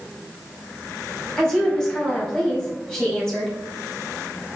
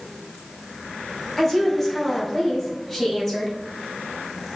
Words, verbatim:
"As you and Miss Carlyle please," she answered.